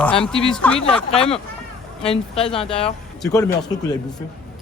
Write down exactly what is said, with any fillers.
Un petit biscuit, de la crème et une fraise à l'intérieur. C'est quoi le meilleur truc que vous avez bouffé?